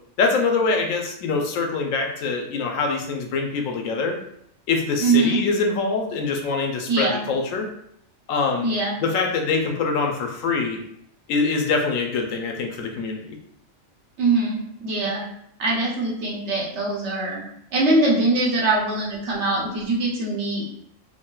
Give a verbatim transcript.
that's another way, I guess, you know, circling back to, you know, how these things bring people together. If the city Mhm. is involved in just wanting to spread the Yeah. culture, um, Yeah. the fact that they can put it on for free i is definitely a good thing, I think, for the community. Mhm. Yeah. I definitely think that those are and then the vendors that are willing to come out because you get to meet